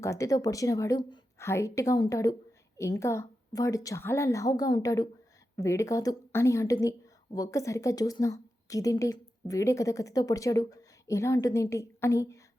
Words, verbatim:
కత్తితో పొడిచిన వాడు హైట్గా ఉంటాడు, ఇంకా వాడు చాలా లావుగా ఉంటాడు, వీడు కాదు అని అంటుంది. ఒక్కసారిగా జ్యోత్స్న ఇదేంటి, వీడే కదా కత్తితో పొడిచాడు, ఎలా అంటుందేంటి అని